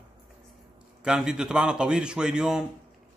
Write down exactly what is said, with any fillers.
كان الفيديو تبعنا طويل شوي اليوم،